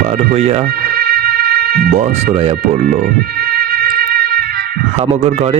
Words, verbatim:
পার হইয়া বছর আয়া পড়ল। আমাগর ঘরে